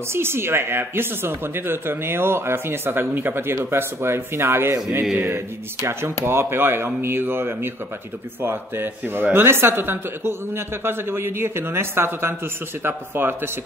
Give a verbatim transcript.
Sì, sì, beh, io sono contento del torneo, alla fine è stata l'unica partita che ho perso quella in finale, sì. Ovviamente mi dispiace un po', però era un mirror, Mirko è partito più forte. Sì, vabbè. Non è stato tanto, un'altra cosa che voglio dire è che non è stato tanto il suo setup forte,